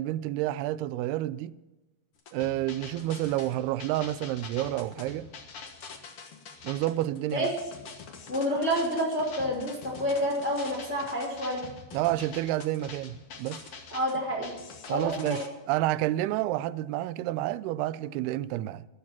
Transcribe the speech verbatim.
البنت اللي هي حياتها اتغيرت دي، آه نشوف مثلا لو هنروح لها مثلا زيارة أو حاجة ونظبط الدنيا. ايه ونروح لها نديلها شوية دروس تقوية كانت أول نفسها حياة شوية. اه عشان ترجع زي ما كانت بس. اه ده حقيقي. خلاص ماشي، أنا هكلمها وأحدد معاها كده ميعاد وأبعتلك امتى الميعاد.